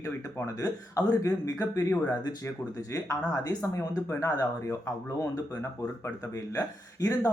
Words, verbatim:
விட்டு போனது அவருக்கு மிகப்பெரிய ஒரு அதிர்ச்சியை கொடுத்துச்சு. ஆனா அதே சமயம் வந்து அது அவர் அவ்வளோ வந்து பொருட்படுத்தவே இல்லை. இருந்தாலும்